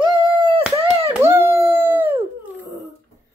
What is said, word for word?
Woo! Say it! Woo!